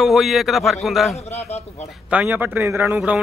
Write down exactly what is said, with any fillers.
ਉਹੀ ਇੱਕ ਦਾ ਫਰਕ ਹੁੰਦਾ ਤਾਂ ਹੀ ਆਪਾਂ ਟ੍ਰੇਨਰਾਂ ਨੂੰ ਫੜਾਉਣ